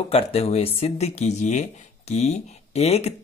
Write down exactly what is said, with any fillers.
करते हुए सिद्ध कीजिए कि एक